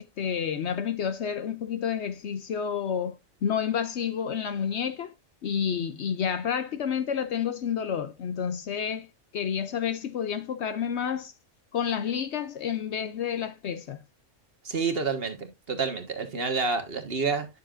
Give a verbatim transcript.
este, me ha permitido hacer un poquito de ejercicio no invasivo en la muñeca y, y ya prácticamente la tengo sin dolor. Entonces quería saber si podía enfocarme más con las ligas en vez de las pesas. Sí, totalmente, totalmente. Al final la- las ligas